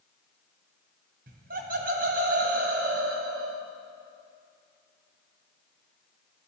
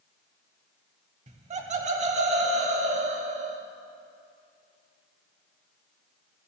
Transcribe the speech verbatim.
(no speech)